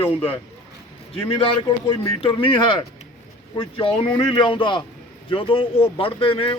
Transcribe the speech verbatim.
ਆਉਂਦਾ। ਜ਼ਿਮੀਂਦਾਰ ਕੋਲ ਕੋਈ ਮੀਟਰ ਨਹੀਂ ਹੈ, ਕੋਈ ਚੌ ਨੂੰ ਨਹੀਂ ਲਿਆਉਂਦਾ। ਜਦੋਂ ਉਹ ਵੱਢਦੇ ਨੇ